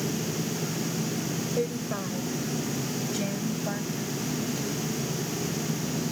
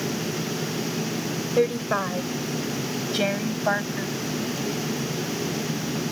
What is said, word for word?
thirty-five. Jerry Barker.